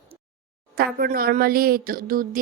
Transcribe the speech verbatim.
তারপর নরমালি এই তো দুধ দিয়ে